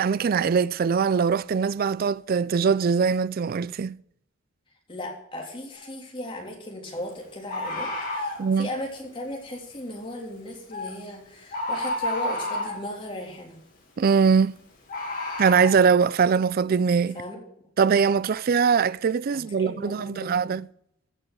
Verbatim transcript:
اماكن عائلات، فاللي هو أنا لو رحت الناس بقى هتقعد تجادج زي ما انت ما قلتي. لا، في في فيها اماكن شواطئ كده عائلات. وفي مم. اماكن تانية تحسي ان هو الناس اللي هي راحت تروق وتفضي دماغها رايحينها. امم انا عايزه اروق فعلا وافضي دماغي. فاهمة. طب هي مطروح فيها اكتيفيتيز ولا برضه هفضل هتحبيها. قاعده؟